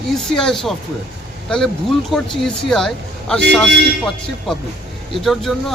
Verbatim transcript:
ECI software, তাহলে ভুল করছে ইসিআই আর শাস্তি পাচ্ছে পাবলিক। এটার জন্য